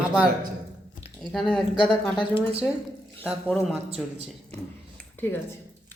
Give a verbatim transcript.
আবার এখানে এক গাদা কাঁটা জমেছে, তারপরও মাছ চলছে। ঠিক আছে।